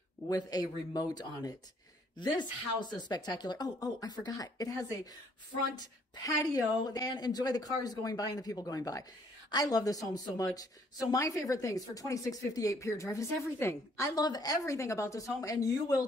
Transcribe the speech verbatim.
with a remote on it. This house is spectacular. Oh, oh, I forgot. It has a front patio, and enjoy the cars going by and the people going by. I love this home so much. So my favorite things for twenty-six fifty-eight Pier Drive is everything. I love everything about this home, and you will